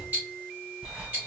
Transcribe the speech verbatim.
(no speech)